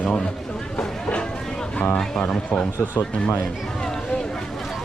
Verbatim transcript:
น้องปลาปลาน้ำของสดๆใหม่ๆ